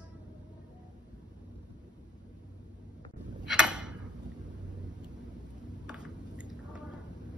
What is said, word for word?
(no speech)